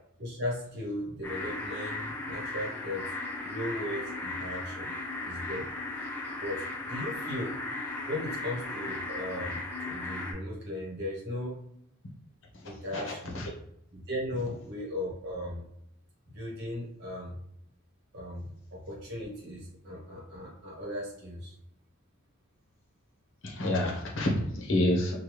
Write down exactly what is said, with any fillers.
Social skill development, natural depth, real world interaction is there. But do you feel when it comes to um to the remote learning, there is no interaction? Is there no way of um building um um opportunities and, and, and and other skills? Yeah, yes.